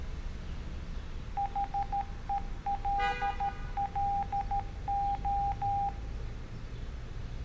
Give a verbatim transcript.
(no speech)